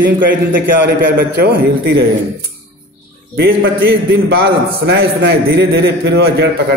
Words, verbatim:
कई दिन तक क्या हो रहे प्यारे बच्चों, हिलती रहे। बीस पच्चीस दिन बाद सुनाए सुनाए धीरे धीरे फिर वो जड़ पकड़